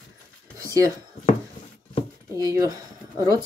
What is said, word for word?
все ее родственники